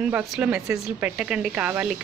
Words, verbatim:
బాక్స్లో మెసేజ్లు పెట్టకండి కావాలి